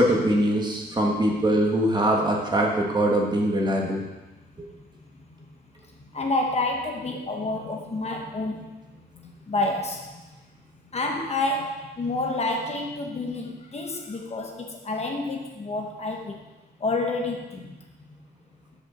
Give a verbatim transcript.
Opinions from people who have a track record of being reliable. And I try to be aware of my own bias. Am I more likely to believe this because it's aligned with what I already think?